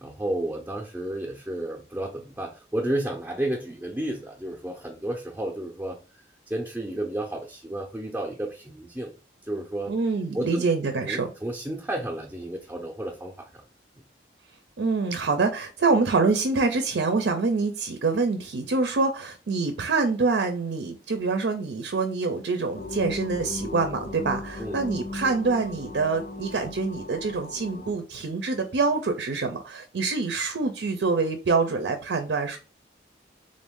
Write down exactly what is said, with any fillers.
然后我当时也是不知道怎么办，我只是想拿这个举一个例子啊，就是说很多时候就是说坚持一个比较好的习惯会遇到一个瓶颈，就是说嗯，我怎理解你的感从受。从心态上来进行一个调整或者方法上。嗯，好的。在我们讨论心态之前，我想问你几个问题，就是说你判断你就比方说你说你有这种健身的习惯嘛，对吧？那嗯。你判断你的你感觉你的这种进步停滞的标准是什么？你是以数据作为标准来判断